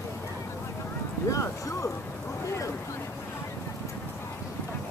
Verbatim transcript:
Yeah, sure. Okay.